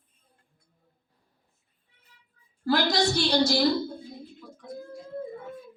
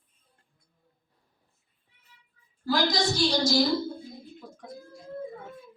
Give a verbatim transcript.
Marcus G. Angel.